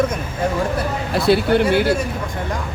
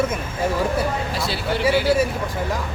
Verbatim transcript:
ശരിക്കും എനിക്ക് പ്രശ്നമില്ല.